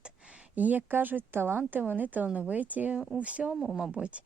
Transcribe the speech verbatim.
І, як кажуть, таланти, вони талановиті у всьому, мабуть.